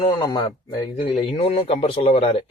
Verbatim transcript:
நம்ம இது இல்லை. இன்னொன்னும் கம்பர் சொல்ல வராரு,